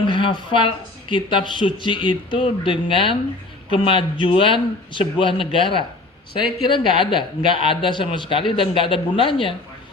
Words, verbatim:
menghafal kitab suci itu dengan kemajuan sebuah negara. Saya kira nggak ada, nggak ada sama sekali dan nggak ada gunanya.